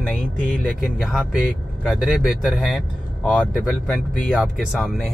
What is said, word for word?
नहीं थी, लेकिन यहाँ पे कदरे बेहतर हैं और डेवलपमेंट भी आपके सामने है।